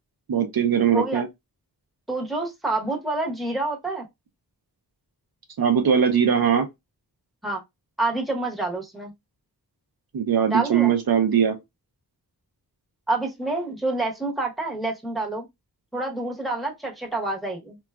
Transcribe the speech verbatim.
बहुत तेज गर्म हो रखा गया। है। तो जो साबुत वाला जीरा होता है, साबुत वाला जीरा, हाँ। हाँ, आधी चम्मच डालो उसमें। ठीक है, आधी डाल दिया। चम्मच डाल दिया। अब इसमें जो लहसुन काटा है, लहसुन डालो। थोड़ा दूर से डालना, चटचट आवाज आएगी।